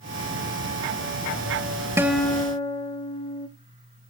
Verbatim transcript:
(no speech)